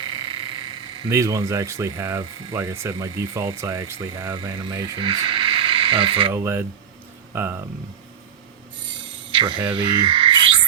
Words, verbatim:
And these ones actually have, like I said, my defaults, I actually have animations uh, for OLED. Um, for heavy,